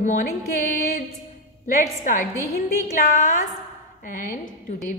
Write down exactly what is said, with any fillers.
Good morning kids. Let's start the Hindi class, and today